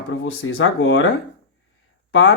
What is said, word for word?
para vocês agora para